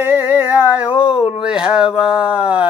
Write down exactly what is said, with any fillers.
I only have eyes.